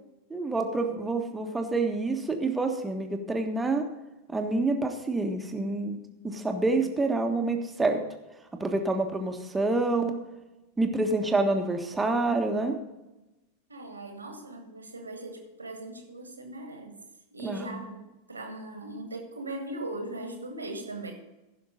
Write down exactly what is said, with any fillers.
Vou, apro- vou, vou fazer isso e vou assim, amiga, treinar a minha paciência em, em saber esperar o momento certo. Aproveitar uma promoção, me presentear no aniversário, né? É, aí, nossa, você vai ser tipo o presente que você merece. E já Ah, pra não, não ter que comer miojo o resto do mês também.